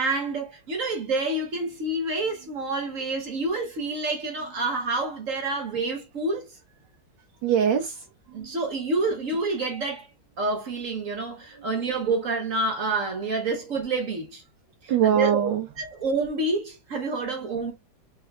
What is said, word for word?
And you know, there you can see very small waves. You will feel like, you know, uh, how there are wave pools. Yes. So you you will get that uh, feeling, you know, uh, near Gokarna, uh, near this Kudle beach. And there's also Wow. this Om beach. Have you heard of Om?